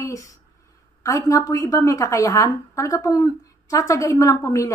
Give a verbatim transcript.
Kahit nga po yung iba may kakayahan, talaga pong tsatsagain mo lang pumili.